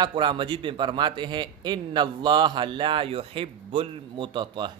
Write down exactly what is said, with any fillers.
कुरान मजीद में फरमाते हैं इन्नल्लाह ला युहिब्बुल मुतत्तहिरीन।